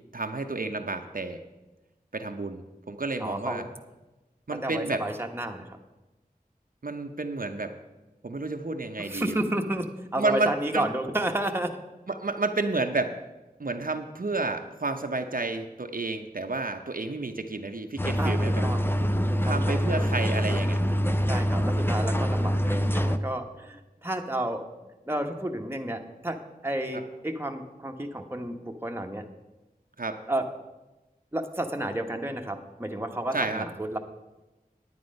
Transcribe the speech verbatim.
ทำให้ตัวเองลำบากแต่ไปทำบุญ ผมก็เลยอ๋อ เขมองวา ่า เขมาันจะเอเาป็ไนแบบ ว้สบายชาติหน้าเหรอครับ? มันเป็นเหมือนแบบ ผมไม่รู้จะพูดยังไงดี เอามสัน มัน บายชาตินี้มกั่น อนลูก มัน มัน มันเป็นเหมือนแบบ เหมือนทำเพื่อความสบายใจตัวเอง แต่ว่าตัวเองไม่มีจะกินอะพี่ พี่เก็ตอา ถฟีลไหมูกแบบ ต้องครับ ถูกตท้องำไปเพื่อใคร อะไรอย่างเงี้ย ใช่ครับ แล้วสุดท้ายเราก็ลำบากตัวเอง แล้วก็ถ้าจะเอา เราถ้าพูดถึงเรื่องเนี้ย ถ้าไอ้ ครับ ไอ้ความ ความคิดของคน บุคคลเหล่าเนี้ย ครับ เอ่อ ร ศาสนาเดียวกันด้วยนะครับ หมายถึงว่าเขาก็ใช่ครศาสนัาบ พุทธ แล้ว